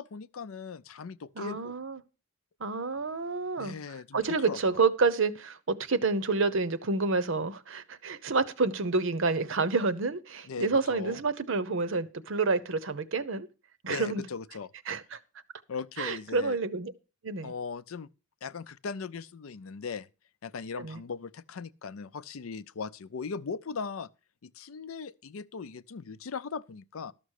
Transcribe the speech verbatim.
보니까는 잠이 또 깨고 아. 아. 네 좀 확실히 그쵸. 좋더라고요. 거기까지 어떻게든 졸려도 인제 궁금해서 스마트폰 중독 인간이 가면은 이제 네 서서히는 그쵸. 스마트폰을 보면서 또 블루라이트로 잠을 깨는 네 그런 그쵸, 그쵸. 그렇게 그런 이제 원리군요. 네네. 어 좀 약간 극단적일 수도 있는데 약간 이런 네네. 방법을 택하니까는 확실히 좋아지고 이게 무엇보다 이 침대 이게 또 이게 좀 유지를 하다 보니까